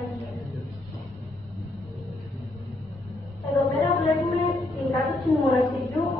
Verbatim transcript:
În operă Vladimir, din cadrul cinui monastiriu,